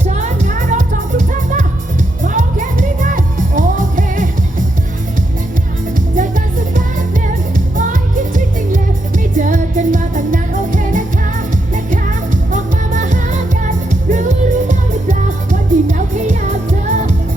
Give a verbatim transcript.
เชิญค่ะน้องจอมทุกท่านนะมาโอเคไปด้วยกันโอเคเจอกันสักแป๊บนึงโอ้ยคิดถึงจังเลยไม่เจอกันมาตั้งนานโอเคนะคะนะคะออกมามาหากันรู้รู้บ้างหรือเปล่าว่าที่เหงาแค่อยากเธอ